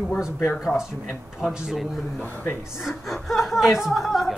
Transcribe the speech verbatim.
He wears a bear costume and punches a woman in the face. It's